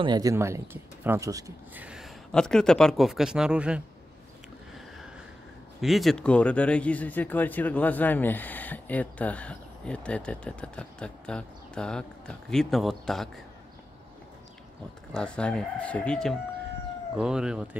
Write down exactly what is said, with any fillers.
и один маленький, французский. Открытая парковка снаружи. Видит горы, дорогие зрители, квартира глазами. Это, это, это, это, это, так, так, так, так, так. Видно вот так. Вот глазами все видим. Горы, вот эти.